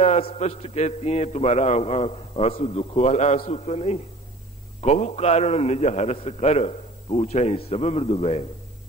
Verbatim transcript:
स्पष्ट कहती हैं तुम्हारा आंसू दुख वाला आंसू तो नहीं। कहु कारण निज हर्ष कर, पूछे सब मृदु बैल।